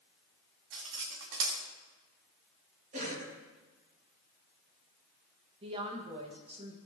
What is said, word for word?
Beyond Voice. Some